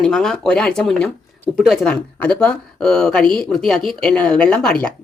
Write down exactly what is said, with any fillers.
കണ്ണിമാങ്ങ ഒരാഴ്ച മുന്നേ ഉപ്പിട്ട് വെച്ചതാണ്. അതിപ്പോൾ കഴുകി വൃത്തിയാക്കി വെള്ളം പാടില്ല.